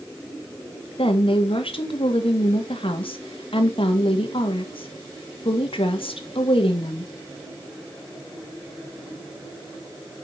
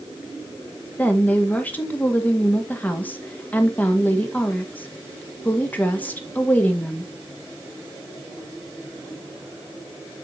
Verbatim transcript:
Then they rushed into the living room of the house and found Lady Aurex, fully dressed, awaiting them.